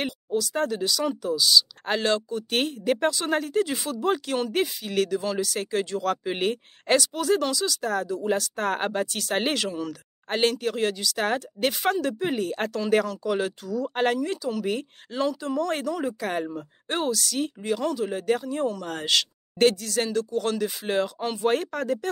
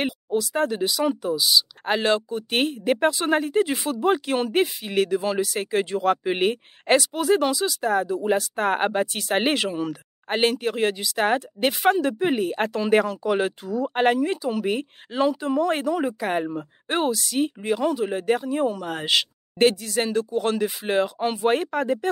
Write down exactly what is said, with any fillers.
au stade de Santos. À leur côté, des personnalités du football qui ont défilé devant le cercueil du roi Pelé, exposé dans ce stade où la star a bâti sa légende. À l'intérieur du stade, des fans de Pelé attendaient encore leur tour à la nuit tombée, lentement et dans le calme. Eux aussi lui rendent leur dernier hommage. Des dizaines de couronnes de fleurs envoyées par des